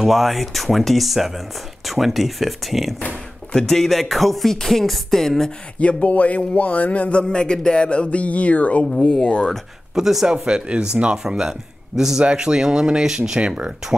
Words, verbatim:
July twenty-seventh, twenty fifteen. The day that Kofi Kingston, ya boy, won the Megadad of the Year award. But this outfit is not from then. This is actually Elimination Chamber twenty